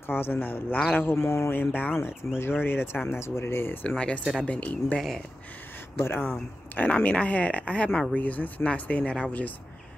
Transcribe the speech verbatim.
causing a lot of hormonal imbalance. Majority of the time, that's what it is. And like I said, I've been eating bad. But, um, and I mean, I had, I had my reasons. Not saying that I was just